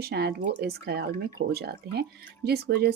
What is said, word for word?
शायद वो इस ख्याल में खो जाते हैं, जिस वजह